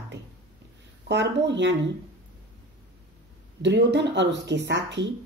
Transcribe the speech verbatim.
करते। कौरवों यानी दुर्योधन और उसके साथी